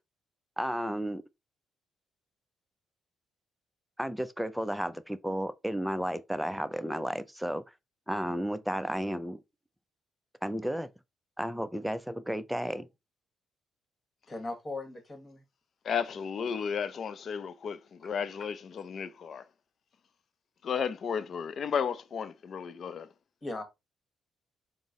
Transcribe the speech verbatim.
Um, I'm just grateful to have the people in my life that I have in my life. So um, with that, I am, I'm good. I hope you guys have a great day. Can I pour into Kimberly? Absolutely. I just want to say real quick, congratulations on the new car. Go ahead and pour into her. Anybody wants to pour into Kimberly, go ahead. Yeah.